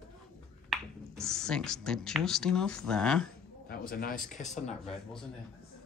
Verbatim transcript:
Six, they're just enough there. That was a nice kiss on that red, wasn't it?